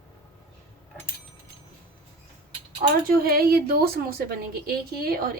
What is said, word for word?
और जो है ये दो समोसे बनेंगे, एक ये और